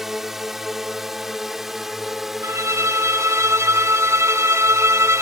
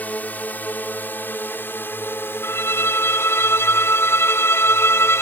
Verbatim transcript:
(no speech)